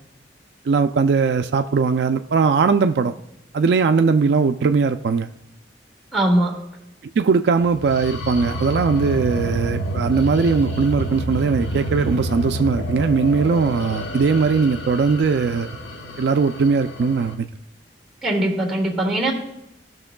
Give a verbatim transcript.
எல்லாம் உட்காந்து சாப்பிடுவாங்க. அந்த அப்புறம் ஆனந்தம் படம். அதிலேயும் அண்ணன் தம்பிலாம் ஒற்றுமையா இருப்பாங்க. ஆமா. விட்டு குடுக்காம இப்ப இருப்பாங்க. அதெல்லாம் வந்து இப்ப அந்த மாதிரி உங்க குடும்பம் இருக்குன்னு சொன்னது எனக்கு கேட்கவே ரொம்ப சந்தோஷமா இருக்குங்க. மென்மேலும் இதே மாரி நீங்க தொடர்ந்து எல்லாரும் ஒற்றுமையா இருக்கணும்னு நான் நினைக்கிறேன். கண்டிப்பா, கண்டிப்பாங்க. ஏன்னா